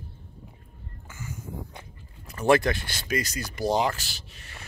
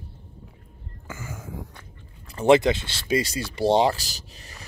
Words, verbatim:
I like to actually space these blocks